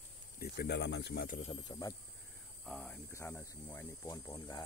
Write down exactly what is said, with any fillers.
di pedalaman Sumatera sahabat-sahabat. Uh, ini kesana semua ini pohon-pohon